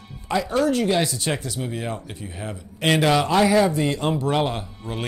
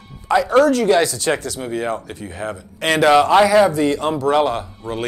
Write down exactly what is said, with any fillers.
I urge you guys to check this movie out if you haven't. And uh, I have the Umbrella release.